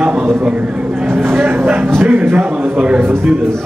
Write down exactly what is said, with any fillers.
Motherfucker. Speaking of trap motherfuckers, let's do this.